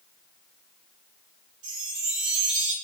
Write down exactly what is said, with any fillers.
(no speech)